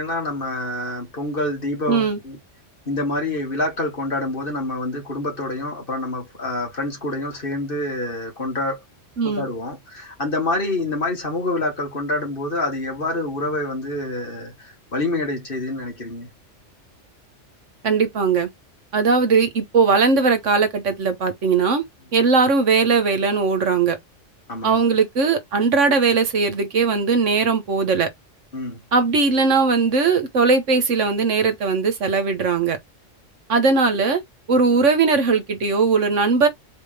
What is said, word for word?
நம்ம பொங்கல், தீபாவளி இந்த மாதிரி விழாக்கள் கொண்டாடும் போது நம்ம வந்து குடும்பத்தோடையும் அப்புறம் நம்ம ஃப்ரெண்ட்ஸ் கூடயும் சேர்ந்து கொண்டா கொண்டாடுவோம். அந்த மாதிரி இந்த மாதிரி சமூக விழாக்கள் கொண்டாடும் போது அது எவ்வாறு உறவை வந்து வலிமையடை செய்துன்னு நினைக்கிறீங்க? கண்டிப்பாங்க. அதாவது இப்போ வளர்ந்து வர காலகட்டத்தில பார்த்தீங்கன்னா, எல்லாரும் வேலை வேலைன்னு ஓடுறாங்க. அவங்களுக்கு அன்றாட வேலை செய்யறதுக்கே வந்து நேரம் போதல. அப்படி இல்லன்னா வந்து தொலைபேசியில வந்து நேரத்த வந்து செலவிடுறாங்க. அதனால ஒரு உறவினர்கள் கிட்டயோ, ஒரு நண்பர்